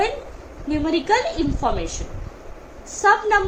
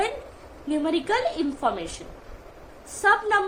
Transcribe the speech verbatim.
numerical information. Some number